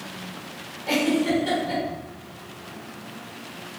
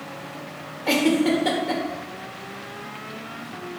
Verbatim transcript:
(no speech)